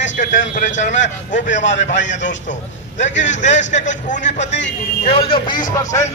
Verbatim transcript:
इसके टेम्परेचर में, वो भी हमारे भाई हैं दोस्तों। लेकिन इस देश के कुछ पूंजीपति केवल जो बीस परसेंट